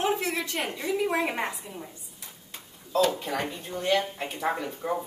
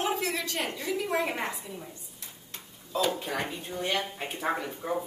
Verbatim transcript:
I want to feel your chin. You're going to be wearing a mask anyways. Oh, can I be Juliet? I can talk in a girl voice.